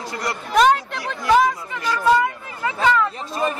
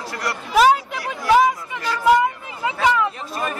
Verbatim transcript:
Дайте, будь ласка, нормальний наказ.